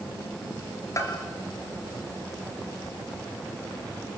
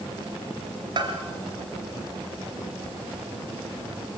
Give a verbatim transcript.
(no speech)